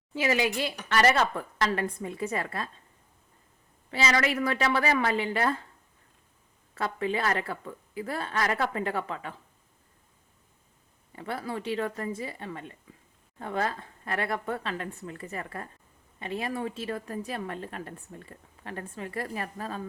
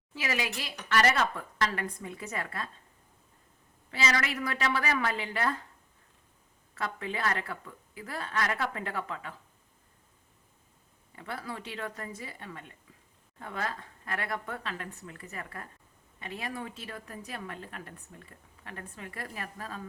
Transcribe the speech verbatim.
ഇനി ഇതിലേക്ക് അര കപ്പ് കണ്ടൻസ് മിൽക്ക് ചേർക്കാം. ഞാനിവിടെ ഇരുന്നൂറ്റമ്പത് എം എല്ലിൻ്റെ കപ്പിൽ അര കപ്പ്, ഇത് അര കപ്പിൻ്റെ കപ്പാട്ടോ. അപ്പോൾ നൂറ്റി ഇരുപത്തഞ്ച് എം എൽ. അപ്പോൾ അര കപ്പ് കണ്ടൻസ് മിൽക്ക് ചേർക്കാം. അല്ലെങ്കിൽ നൂറ്റി ഇരുപത്തഞ്ച് M L contents milk contents milk ഞാൻ